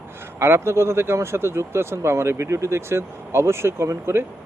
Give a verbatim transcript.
আর আপনি কোথা থেকে আমার সাথে যুক্ত আছেন বা আমার এই ভিডিওটি দেখছেন অবশ্যই কমেন্ট করে